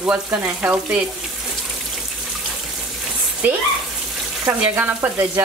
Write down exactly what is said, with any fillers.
what's gonna help it stick, because you're gonna put the gel